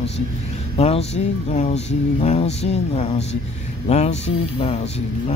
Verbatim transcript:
lousy, lousy, lousy, lousy, lousy, lousy, lousy.